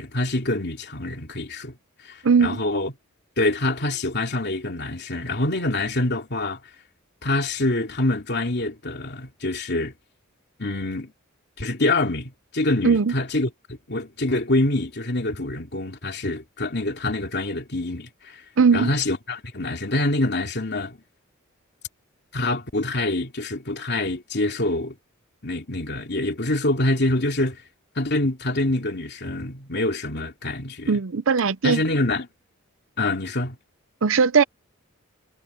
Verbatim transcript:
她是一个女强人，可以说。然嗯后对她，她喜欢上了一个男生，然后那个男生的话，他是他们专业的，就是嗯，就是第二名。这个女，嗯她这个我这个闺蜜，就是那个主人公，她是专那个她那个专业的第一名。然后嗯她喜欢上了那个男生，但是那个男生呢，他不太就是不太接受那那个也也不是说不太接受，就是他对他对那个女生没有什么感觉。嗯，不来电。但是那个男，啊，你说。我说对。